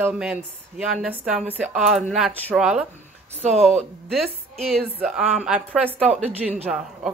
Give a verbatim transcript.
elements, you understand, we say all natural. So this is um I pressed out the ginger,